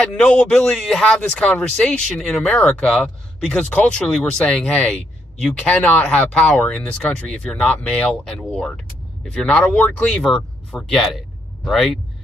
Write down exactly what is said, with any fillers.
had no ability to have this conversation in America because culturally we're saying, hey, you cannot have power in this country if you're not male and ward. If you're not a ward cleaver, forget it, right?